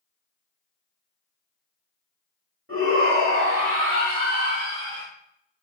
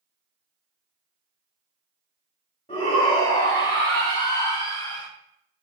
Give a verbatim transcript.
(no speech)